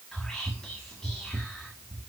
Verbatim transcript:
Your end is near.